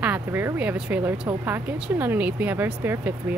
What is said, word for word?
At the rear, we have a trailer tow package, and underneath we have our spare fifth wheel.